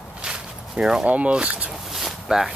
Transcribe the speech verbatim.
We are almost back.